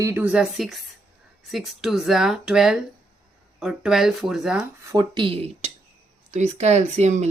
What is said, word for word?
Three to ज़ा six, six to ज़ा twelve और ट्वेल्व फोर ज़ा फोर्टी एट। तो इसका एलसीएम मिल